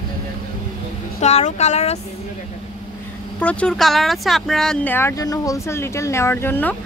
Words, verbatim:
তো আরও কালার আছে, প্রচুর কালার আছে আপনারা নেওয়ার জন্য, হোলসেল রিটেল নেওয়ার জন্য।